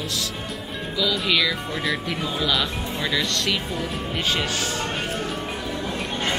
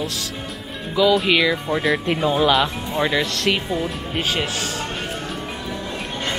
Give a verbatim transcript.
go here for their tinola or their seafood dishes.